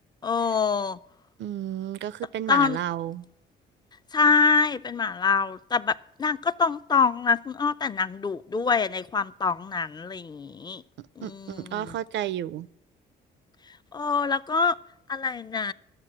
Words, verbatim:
เอออืมก็คือเป็นหตอน มาเราใช่เป็นหมาเราแต่แบบนางก็ตองตองนะคุณอ้อแต่นางดุด้วยในความตองนั้นอะไรอย่างงี้อือืมอืมอ้อมเข้าใจอยู่โอ้แล้วก็อะไรนะ